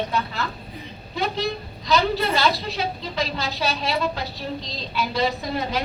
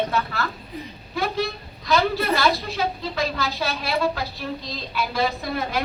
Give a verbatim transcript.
कहा क्योंकि हम जो राष्ट्र शब्द की परिभाषा है वो पश्चिम की एंडरसन